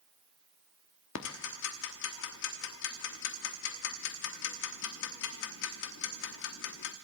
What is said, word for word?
(no speech)